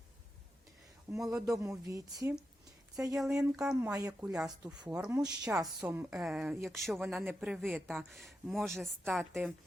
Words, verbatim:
У молодому віці ця ялинка має кулясту форму. З часом, якщо вона не привита, може стати